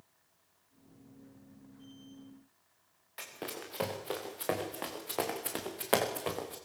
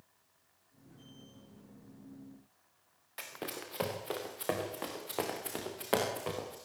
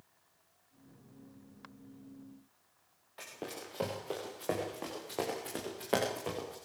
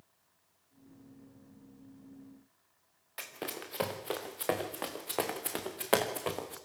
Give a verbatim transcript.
(no speech)